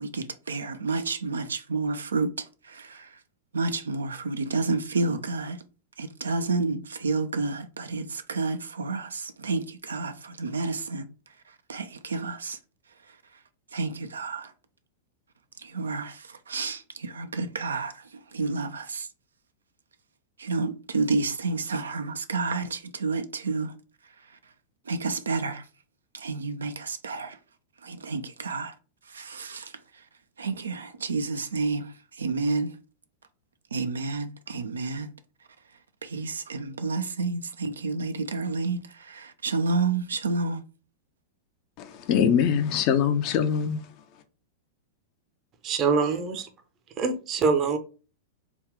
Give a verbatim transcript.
we get to bear much, much more fruit. Much more fruit. It doesn't feel good. It doesn't feel good, but it's good for us. Thank you, God, for the medicine that you give us. Thank you, God. You are, you are a good God. You love us. You don't do these things to harm us, God. You do it to make us better, and you make us better. We thank you, God. Thank you. In Jesus' name, amen. Amen. Amen. Peace and blessings. Thank you, Lady Darlene. Shalom. Shalom. Amen. Shalom. Shalom. Shalom. Shalom.